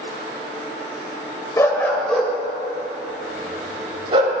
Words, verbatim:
(no speech)